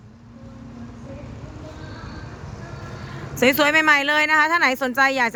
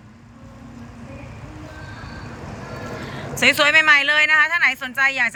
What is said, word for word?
สวยๆใหม่ๆเลยนะคะถ้าไหนสนใจอยาก